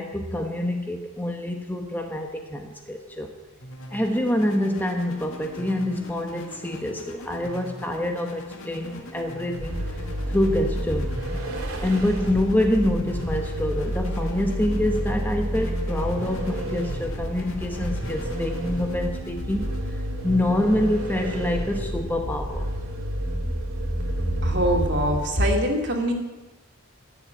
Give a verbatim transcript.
to communicate only through dramatic hand gesture. Everyone understood me perfectly and responded seriously. I was tired of explaining everything through gesture. And but nobody noticed my struggle. The funniest thing is that I felt proud of my gesture communication skills. Waking up and speaking normally felt like a superpower. Oh wow, silent communi-